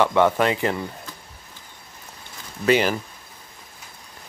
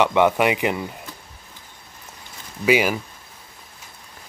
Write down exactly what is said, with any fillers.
by thanking Ben